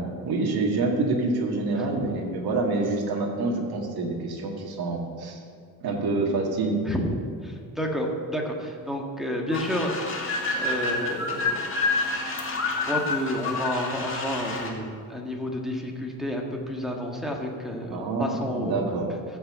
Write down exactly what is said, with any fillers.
Oui, j'ai j'ai un peu de culture générale, mais mais voilà, mais jusqu'à maintenant, je pense que c'est des questions qui sont un peu faciles. D'accord, d'accord. Donc, euh, bien sûr, euh, je crois qu'on va avoir euh, un niveau de difficulté un peu plus avancé avec, euh, en Ah, passant d'accord.